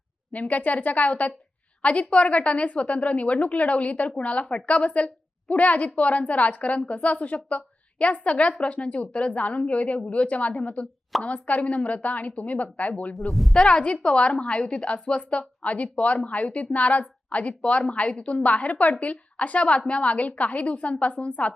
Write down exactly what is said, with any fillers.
नेमक्या चर्चा काय होतात? अजित पवार गटाने स्वतंत्र निवडणूक लढवली तर कुणाला फटका बसेल? पुढे अजित पवारांचं राजकारण कसं असू शकतं? या सगळ्याच प्रश्नांची उत्तरं जाणून घेऊयात या व्हिडिओच्या माध्यमातून। नमस्कार, मी नम्रता आणि तुम्ही बघताय बोलबिडू। तर अजित पवार महायुतीत अस्वस्थ, अजित पवार महायुतीत नाराज, अजित पवार महायुतीतून बाहेर पडतील अशा बातम्या मागील काही दिवसांपासून